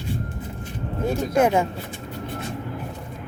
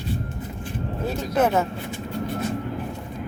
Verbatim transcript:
Iedereen.